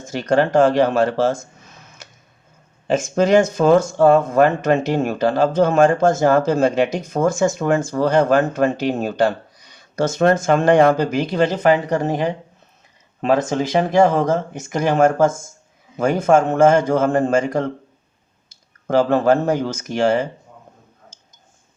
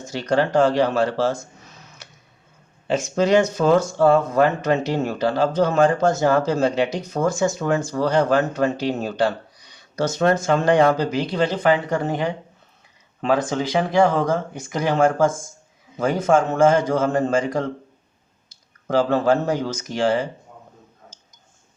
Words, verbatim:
Three current आ गया हमारे पास। Experience force of one twenty Newton. अब जो हमारे पास यहाँ पे मैग्नेटिक फोर्स है स्टूडेंट्स वो है वन ट्वेंटी न्यूटन। तो स्टूडेंट्स हमने यहाँ पे बी की वैल्यू फाइंड करनी है। हमारा सोल्यूशन क्या होगा, इसके लिए हमारे पास वही फार्मूला है जो हमने न्यूमेरिकल प्रॉब्लम वन में यूज़ किया है।